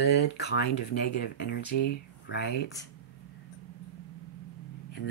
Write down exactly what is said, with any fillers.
good kind of negative energy, right?